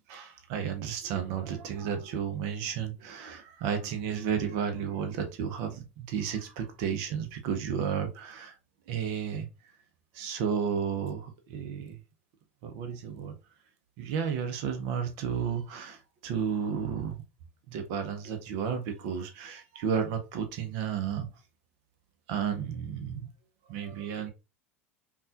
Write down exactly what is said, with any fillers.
I understand all the things that you mentioned. I think it's very valuable that you have these expectations because you are uh, so uh, what is the word? Yeah, you are so smart to to the balance that you are because you are not putting a an maybe an